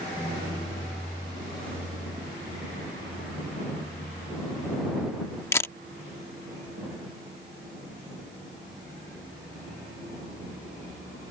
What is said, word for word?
(no speech)